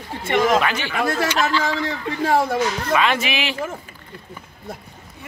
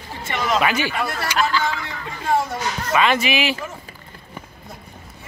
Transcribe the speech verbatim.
भान्जी भान्जी